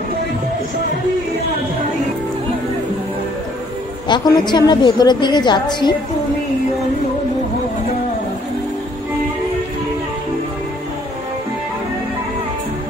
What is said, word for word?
এখন হচ্ছে আমরা ভেতরের দিকে যাচ্ছি।